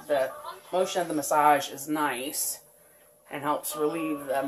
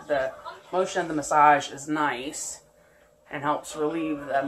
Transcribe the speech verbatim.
the motion of the massage is nice and helps relieve them.